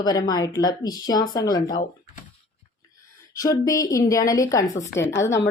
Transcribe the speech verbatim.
പരമായിട്ടുള്ള വിശ്വാസങ്ങൾ ഉണ്ടാവും. ഷുഡ് ബി ഇന്റേണലി കൺസിസ്റ്റന്റ്, അത് നമ്മുടെ